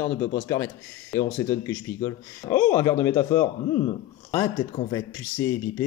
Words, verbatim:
ne peut pas se permettre. Et on s'étonne que je picole. Oh, un verre de métaphore. Mmh. Ah, peut-être qu'on va être pucé et bipé.